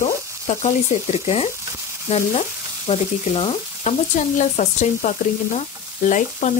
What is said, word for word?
தக்காளி சேர்த்துருக்கேன். நல்லா வதக்கிக்கலாம். நம்ம சேனலை ஃபஸ்ட் டைம் பார்க்குறீங்கன்னா லைக் பண்ணுங்கள்.